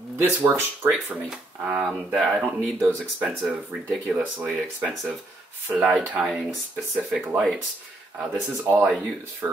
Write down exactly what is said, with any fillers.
this works great for me. Um, that I don't need those expensive, ridiculously expensive fly tying specific lights. Uh, this is all I use for